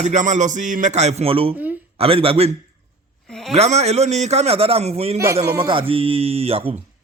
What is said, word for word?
àti grandma lọ sí Mẹ́kà ẹ̀ fún ọ lówó abẹ́ni gbàgbé ni grandma èló ni kámi àtàdàmú fún yín nígbà tẹ́ ń lọ Mẹ́kà àti Yakubu.